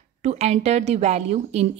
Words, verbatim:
to enter the value in